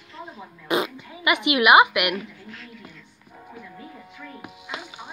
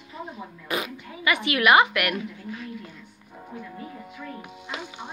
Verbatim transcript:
That's you laughing.